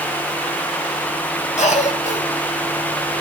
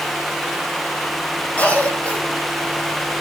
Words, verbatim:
(no speech)